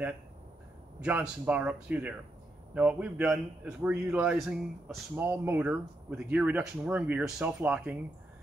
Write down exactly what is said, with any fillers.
that Johnson bar up through there. Now what we've done is we're utilizing a small motor with a gear reduction worm gear, self-locking,